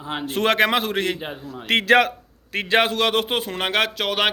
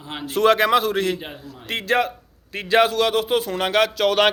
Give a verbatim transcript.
ਹਾਂਜੀ ਸੂਆ ਕਹਿਮਾ ਸੂਰੀ ਸੀ ਤੀਜਾ ਤੀਜਾ ਸੂਆ ਦੋਸਤੋ ਸੋਣਾਗਾ ਚੌਦਾਂ